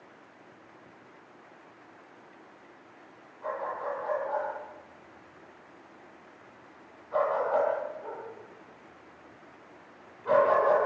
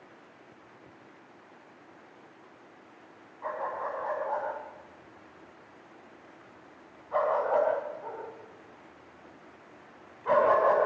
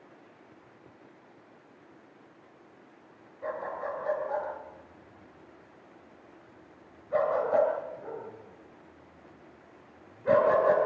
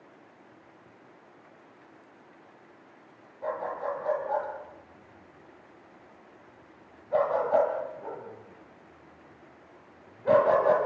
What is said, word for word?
(no speech)